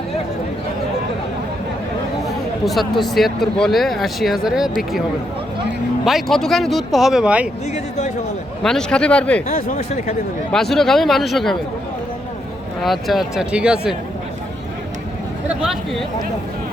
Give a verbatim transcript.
পঁচাত্তর ছিয়াত্তর বলে আশি হাজারে বিক্রি হবে। ভাই কতখানি দুধ হবে ভাই? দুই কেজি মানুষ খেতে পারবে? হ্যাঁ সমস্যা নেই, খেতে পারবে। বাছুরও খাবে মানুষও খাবে। আচ্ছা আচ্ছা ঠিক আছে।